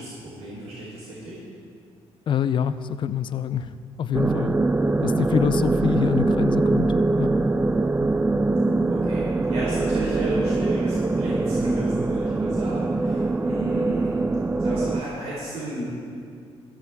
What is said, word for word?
das Problem der Städte seid ihr? Äh, ja, so könnte man sagen. Auf jeden Fall. Dass die Philosophie hier an eine Grenze kommt. Ja. Okay, ja, das ist natürlich ein schwieriges Problem zu lösen, würde ich mal sagen. Sagst du, hättest du